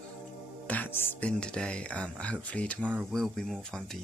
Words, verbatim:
that's been today. Um, hopefully tomorrow will be more fun for you.